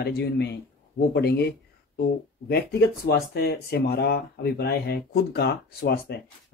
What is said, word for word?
हमारे जीवन में वो पढ़ेंगे। तो व्यक्तिगत स्वास्थ्य से हमारा अभिप्राय है खुद का स्वास्थ्य।